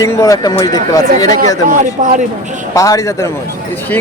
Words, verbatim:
সিং বড় একটা মহিষ দেখতে পাচ্ছি, এটা কি জাতের মহিষ? পাহাড়ি জাতের মহিষ।